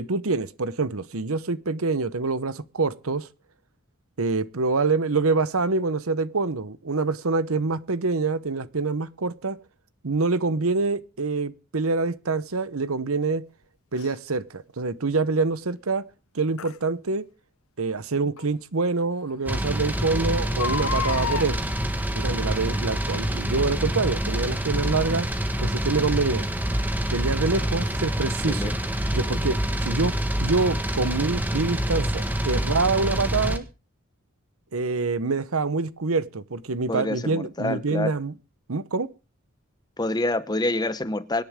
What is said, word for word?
tú tienes, por ejemplo, si yo soy pequeño, tengo los brazos cortos, eh, probablemente lo que pasaba a mí cuando hacía taekwondo, una persona que es más pequeña, tiene las piernas más cortas, no le conviene eh, pelear a distancia, le conviene pelear cerca. Entonces, tú ya peleando cerca, ¿qué es lo importante? Eh, hacer un clinch bueno, lo que va a ser del polo, o una patada potente. La, la, yo, al contrario, pelear las piernas largas, pues si me conviene pelear de lejos, ser preciso. Sí. Porque si yo, yo con mi, mi distancia erraba una patada, eh, me dejaba muy descubierto, porque mi, pa, mi, pien, mortal, mi pierna... Claro. ¿Cómo? Podría, podría llegar a ser mortal